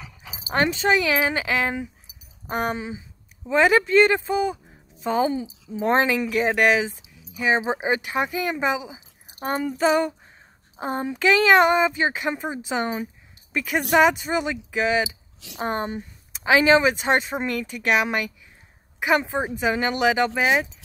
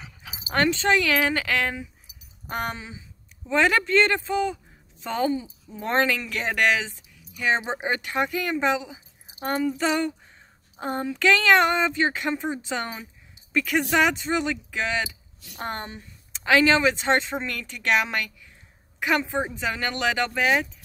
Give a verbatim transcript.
I'm Cheyenne, and um, what a beautiful fall morning it is here. We're talking about um, though, um, getting out of your comfort zone, because that's really good. Um, I know it's hard for me to get out of my comfort zone a little bit,